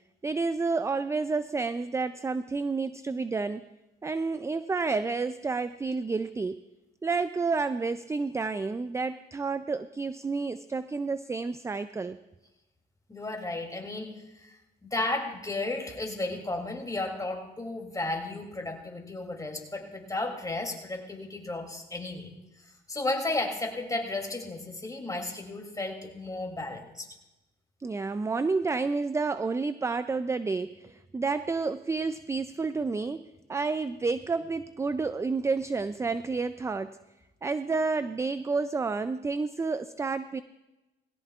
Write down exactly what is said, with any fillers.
There is uh, always a sense that something needs to be done, and if I rest, I feel guilty. Like uh, I'm wasting time. That thought keeps me stuck in the same cycle. You are right. I mean, that guilt is very common. We are taught to value productivity over rest, but without rest, productivity drops anyway. So once I accepted that rest is necessary, my schedule felt more balanced. Yeah, morning time is the only part of the day that uh, feels peaceful to me. I wake up with good intentions and clear thoughts. As the day goes on, things uh, start